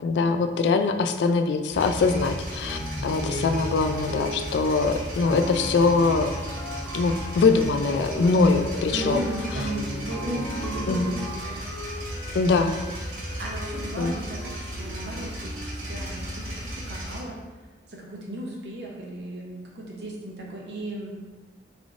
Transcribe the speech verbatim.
Да, вот реально остановиться, осознать. А, это самое главное, да, что, ну, это всё, ну, выдуманное, мною причём. Мгм. Да. М. за какой-то неуспех или какое-то действие не такое. И